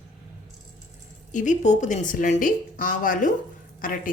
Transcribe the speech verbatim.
ఇవి పోపు దినుసులండి. ఆవాలు అర టీ